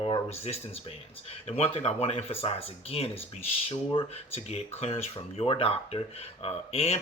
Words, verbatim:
or resistance bands. And one thing I want to emphasize again is be sure to get clearance from your doctor uh, and